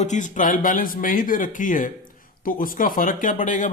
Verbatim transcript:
चीज trial balance में ही दे रखी है तो उसका फर्क क्या पड़ेगा